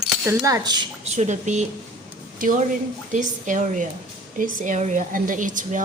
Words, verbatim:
the latch should be during this area, this area, and it will